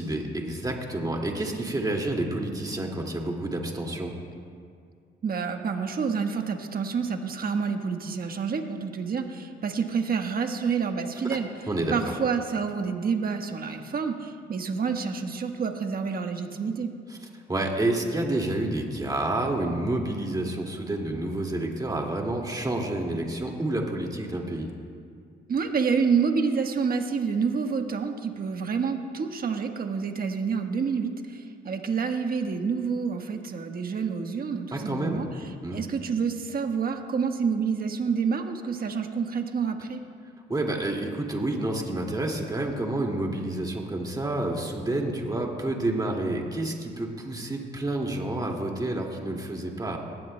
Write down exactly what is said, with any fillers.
idée, exactement. Et qu'est-ce qui fait réagir les politiciens quand il y a beaucoup d'abstention? Bah, pas grand-chose, hein. Une forte abstention, ça pousse rarement les politiciens à changer, pour tout te dire, parce qu'ils préfèrent rassurer leur base fidèle. On est d'accord. Parfois, ça ouvre des débats sur la réforme, mais souvent, ils cherchent surtout à préserver leur légitimité. Ouais, et est-ce qu'il y a déjà eu des cas où une mobilisation soudaine de nouveaux électeurs a vraiment changé une élection ou la politique d'un pays? Oui, bah, il y a eu une mobilisation massive de nouveaux votants qui peut vraiment tout changer, comme aux États-Unis en deux mille huit, avec l'arrivée des nouveaux, en fait, euh, des jeunes aux urnes, tout Ah, quand même? simplement. Est-ce que tu veux savoir comment ces mobilisations démarrent ou ce que ça change concrètement après? Ouais, bah, euh, écoute, oui, non, ce qui m'intéresse, c'est quand même comment une mobilisation comme ça, euh, soudaine, tu vois, peut démarrer. Qu'est-ce qui peut pousser plein de gens à voter alors qu'ils ne le faisaient pas?